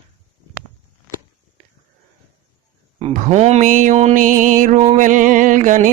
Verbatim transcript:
భూమియు నీరు వెల్గని